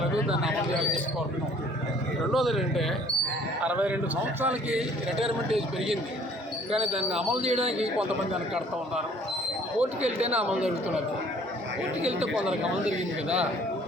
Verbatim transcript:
దాన్ని అమలు చేసుకోవాలన్నాం. రెండోది ఏంటంటే అరవై రెండు సంవత్సరాలకి రిటైర్మెంట్ ఏజ్ పెరిగింది, కానీ దాన్ని అమలు చేయడానికి కొంతమంది వెనకాడుతూ ఉన్నారు. కోర్టుకు వెళ్తేనే అమలు జరుగుతున్నది. కోర్టుకు వెళ్తే కొందరికి అమలు జరిగింది కదా.